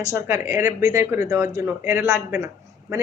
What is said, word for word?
সরকার এর বিদায় করে দেওয়ার জন্য, এর লাগবে না।